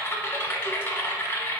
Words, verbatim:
(no speech)